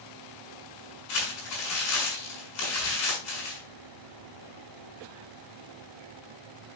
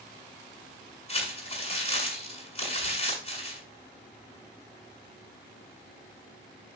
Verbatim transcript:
(no speech)